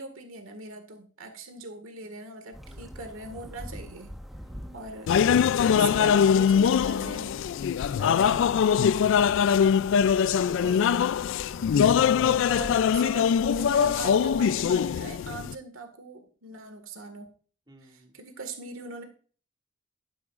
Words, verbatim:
Opinion है मेरा तो, एक्शन जो भी ले रहे हैं ना मतलब ठीक कर रहे हैं, होना चाहिए। और bailando como la cara de un mono, abajo como si fuera la cara de un perro de San Bernardo, todo el bloque de esta lomita un búfalo o un bisón। आम जनता को ना नुकसान हो, क्योंकि कश्मीरी उन्होंने